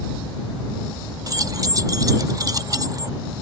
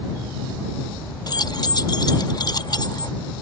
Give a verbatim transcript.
(no speech)